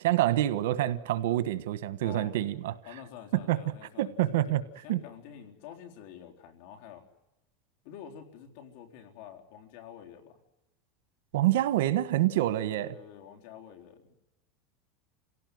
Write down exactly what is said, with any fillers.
香港的电影我都看《唐伯虎点秋香》，这个算电影吗？哦，那算了算了，那算了。香港电影周星驰的也有看，然后还有，如果说不是动作片的话，王家卫的吧。王家卫那很久了耶。对对对，王家卫的。